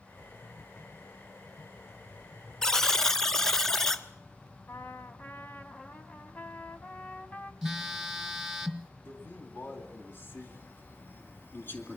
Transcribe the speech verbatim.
Eu vim embora com você no dia que eu